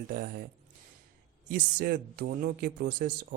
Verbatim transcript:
है। इस दोनों के प्रोसेस